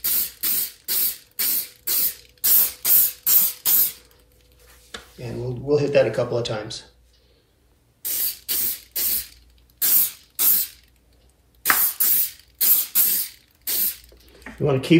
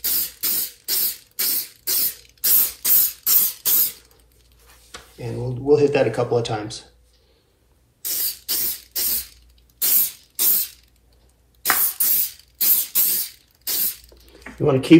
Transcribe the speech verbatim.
And we'll, we'll hit that a couple of times. You want to keep